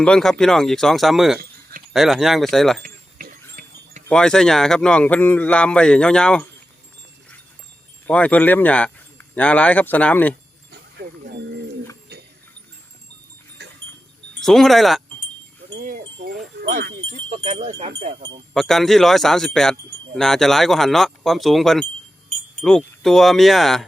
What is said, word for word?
เบิ้งครับพี่น้องอีกสองสามมือใส่ละย่างไปใส่ละปล่อยใส่หญ้าครับน้องเพิ่นลามไปยาวๆปล่อยเพิ่นเลี้ยมหญ้าหญ้าหลายครับสนามนี่สูงเท่าไรล่ะตัวนี้สูงร้อยสี่สิบประกันร้อยสามแปดครับผมประกันที่ร้อยสามสิบแปดน่าจะหลายกว่าหันเนาะความสูงเพิ่นลูกตัวเมีย